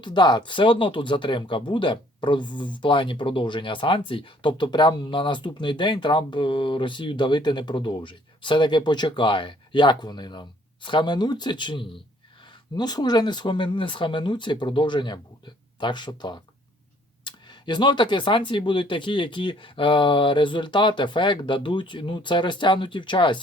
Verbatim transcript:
Да, все одно тут затримка буде в плані продовження санкцій. Тобто прямо на наступний день Трамп Росію давити не продовжить. Все-таки почекає. Як вони нам? Схаменуться чи ні? Ну, схоже, не схаменуться і продовження буде. Так що так. І знов-таки санкції будуть такі, які е, результат, ефект дадуть, ну це розтягнуті в часі.